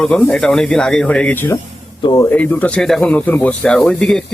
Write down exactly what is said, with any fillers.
এটা অনেকদিন আগেই হয়ে গেছিল। তো এই দুটো সেট এখন নতুন বসছে। আর ওইদিকে